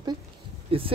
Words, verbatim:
Et c'est